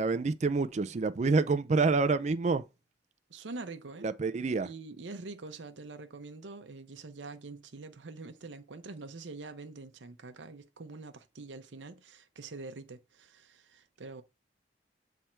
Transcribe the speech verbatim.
La vendiste mucho. Si la pudiera comprar ahora mismo, Suena rico, ¿eh? la pediría. Y, y es rico, o sea, te la recomiendo. Eh, quizás ya aquí en Chile probablemente la encuentres. No sé si allá venden chancaca, que es como una pastilla al final que se derrite. Pero